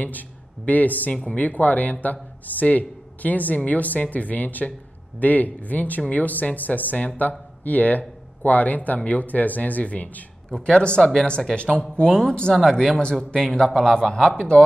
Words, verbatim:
B, cinco mil e quarenta, C, quinze mil cento e vinte, D, vinte mil cento e sessenta e E, quarenta mil trezentos e vinte. Eu quero saber nessa questão quantos anagramas eu tenho da palavra rapidosa